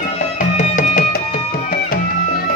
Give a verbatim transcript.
(no speech)